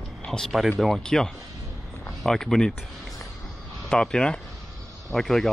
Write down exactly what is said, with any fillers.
Os paredão aqui, ó. Olha que bonito. Top, né? Olha que legal.